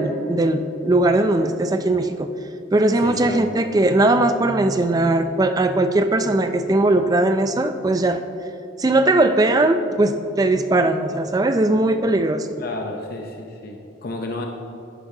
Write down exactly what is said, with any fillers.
del lugar en donde estés aquí en México. Pero sí hay mucha gente que nada más por mencionar cual, a cualquier persona que esté involucrada en eso, pues ya, si no te golpean, pues te disparan, o sea, ¿sabes? Es muy peligroso. Claro, sí, sí, sí. Como que no